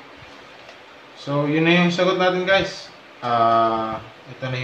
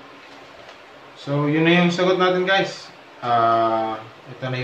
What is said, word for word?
So, yun na yung sagot natin guys. Uh, ito na